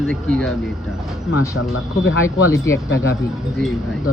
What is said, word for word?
কি গাভী এটা মাশাআল্লাহ খুবই হাই কোয়ালিটি একটা গাভী জি ভাই